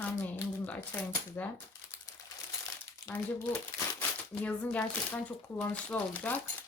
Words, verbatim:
üşenmeyin. Bunu da açayım size. Bence bu yazın gerçekten çok kullanışlı olacak.